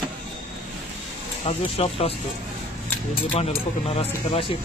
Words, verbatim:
हा जो शॉफ्ट असतो, हे जे भांड्याला पकडणार असतं त्याला अशी